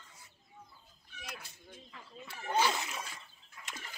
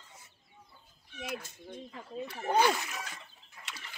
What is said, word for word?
Red, green, green, green.